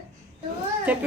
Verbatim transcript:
చెప్పు